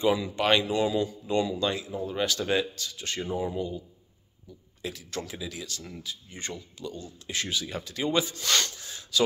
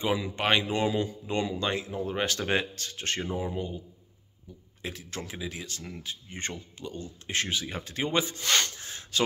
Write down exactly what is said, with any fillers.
gone by normal, normal night and all the rest of it, just your normal idiot, drunken idiots and usual little issues that you have to deal with. So